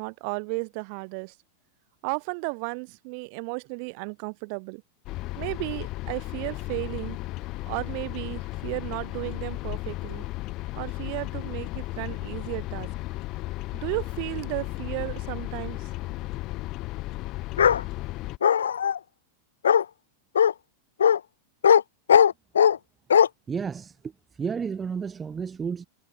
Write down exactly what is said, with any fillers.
not always the hardest, often the ones me emotionally uncomfortable. Maybe I fear failing, or maybe fear not doing them perfectly, or fear to make it run easier task. Do you feel the fear sometimes? Yes, fear is one of the strongest roots